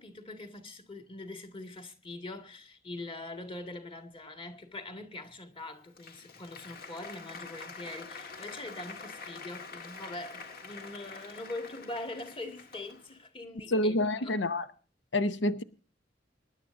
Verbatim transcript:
capito perché facesse così- ne desse così fastidio il- l'odore delle melanzane, che poi a me piacciono tanto, quindi se- quando sono fuori le mangio volentieri, invece le danno fastidio, quindi vabbè, non, non voglio turbare la sua esistenza, quindi Assolutamente evito. no, è rispetto.